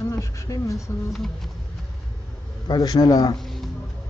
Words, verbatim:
Wenn das geschrieben ist oder so. Weiter schneller.